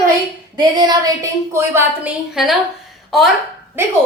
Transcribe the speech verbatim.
भाई दे देना रेटिंग, कोई बात नहीं है ना। और देखो